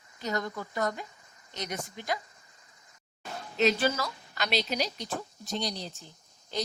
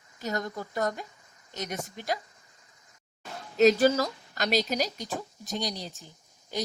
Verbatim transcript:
কীভাবে করতে হবে এই রেসিপিটা। এর জন্য আমি এখানে কিছু ঝিঙে নিয়েছি। এই